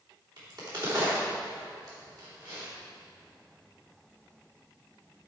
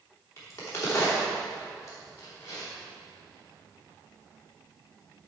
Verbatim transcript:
(no speech)